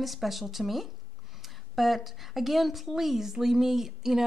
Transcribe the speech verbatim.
is special to me. But again, please leave me, you know,